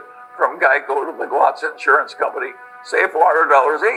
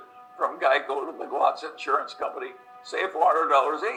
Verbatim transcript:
from Geico to the Glotz Insurance Company. Save four hundred dollars each.